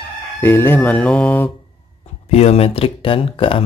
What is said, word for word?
Pilih menu biometrik dan keamanan.